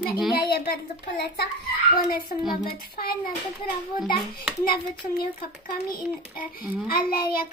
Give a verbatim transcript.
Mhm. I ja je bardzo polecam, bo one są mhm. nawet fajne, dobra woda, mhm. nawet są nie kapkami, i, e, mhm. ale jak